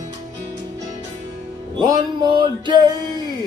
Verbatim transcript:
One more day.